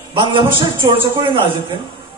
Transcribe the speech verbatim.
বাংলা ভাষার চর্চা করে না যেতেন